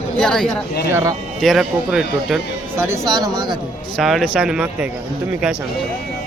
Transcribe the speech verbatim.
तेरा तेरा कोकरे टोटल साडेसहा ना मागा ते साडेसहा ने मागताय का तुम्ही काय सांगता?